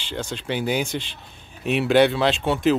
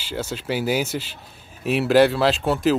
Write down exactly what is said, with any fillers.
essas pendências e em breve mais conteúdo.